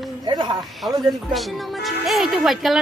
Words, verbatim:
এটা হ্যালো যেটা এই তো হোয়াইট কালার